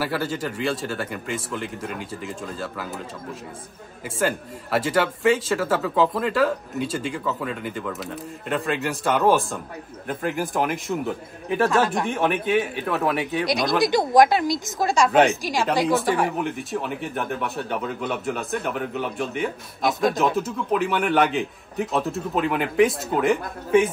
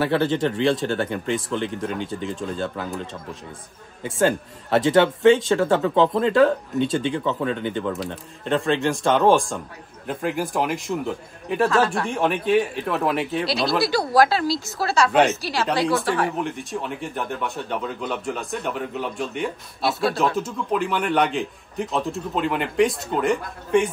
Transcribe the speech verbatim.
কেনাকাটা যেটা রিয়েল সেটা দেখেন প্রেস করলে কিন্তু এটা নিচের দিকে চলে যায়, আপনার আঙুলের ছাপ বসে গেছে, দেখছেন? আর যেটা ফেক সেটা তো আপনি কখনো এটা নিচের দিকে কখনো এটা নিতে পারবেন না। এটা ফ্রেগ্রেন্সটা আরো অসাম, এটা ফ্রেগ্রেন্সটা অনেক সুন্দর। এটা যা যদি অনেকে এটা অনেকে নরমাল একটু ওয়াটার মিক্স করে তারপর স্কিনে অ্যাপ্লাই করতে হয়। আমি বলে দিচ্ছি, অনেকে যাদের বাসায় ডাবরের গোলাপ জল আছে, ডাবরের গোলাপ জল দিয়ে আপনার যতটুকু পরিমাণে লাগে ঠিক অতটুকু পরিমাণে পেস্ট করে পেস্ট